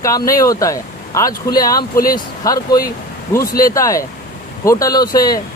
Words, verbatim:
काम नहीं होता है। आज खुलेआम पुलिस हर कोई घूस लेता है, होटलों से